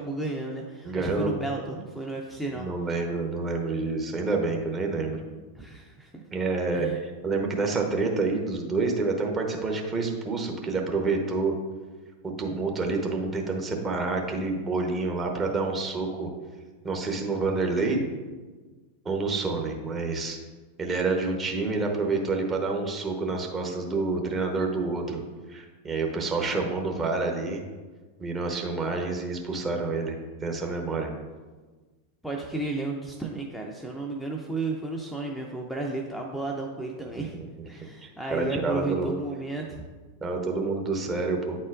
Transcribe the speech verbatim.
ganhando, né? Acho que foi no Ganhou? Bellator, não foi no U F C, não. Não lembro, não lembro disso. Ainda bem que eu nem lembro. É, eu lembro que nessa treta aí dos dois, teve até um participante que foi expulso, porque ele aproveitou o tumulto ali, todo mundo tentando separar aquele bolinho lá pra dar um soco. Não sei se no Vanderlei ou no Sonnen, mas ele era de um time, ele aproveitou ali pra dar um soco nas costas do treinador do outro. E aí o pessoal chamou no V A R ali, viram as filmagens e expulsaram ele. Tem essa memória. Pode crer, lembro disso também, cara. Se eu não me engano, foi, foi no Sony mesmo. Foi o brasileiro que tava boladão com ele também. O Aí cara ele tirava aproveitou o todo, momento. tirava todo mundo do sério, pô.